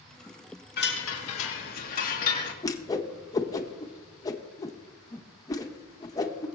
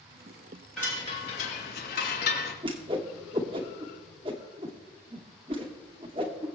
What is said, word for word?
(no speech)